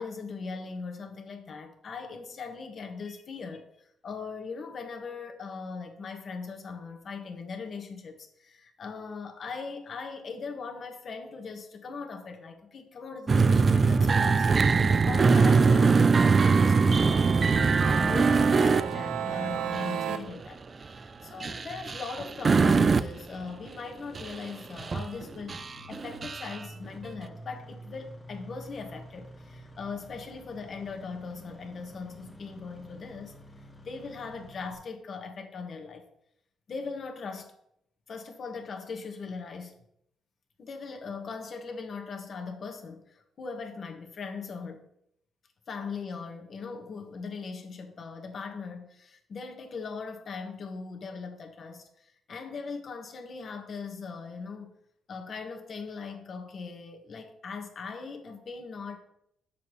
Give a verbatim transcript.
listen to yelling or something like that, I instantly get this fear. Or, you know, whenever uh, like my friends or someone fighting in their relationships, uh, I I either want my friend to just come out of it, like, okay, come out of the relationship, let's fix, or I want my friend to just uh, go and settle it and uh, and deal with that. So there's a lot of consequences. Uh, we might not realize uh, how this will affect the child's mental health, but it will adversely affect it, uh, especially for the elder daughters or elder sons who's been going through this. They will have a drastic uh, effect on their life. They will not trust. First of all, the trust issues will arise. They will uh, constantly will not trust the other person, whoever it might be, friends or family, or you know who the relationship, uh, the partner. They'll take a lot of time to develop the trust, and they will constantly have this uh, you know uh, kind of thing, like, okay, like, as I have been not